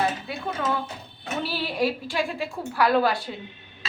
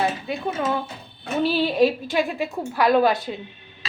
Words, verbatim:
দেখুন উনি এই পিঠা খেতে খুব ভালোবাসেন।